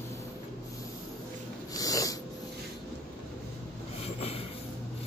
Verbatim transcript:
(no speech)